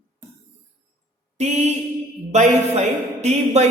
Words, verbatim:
t by five, t by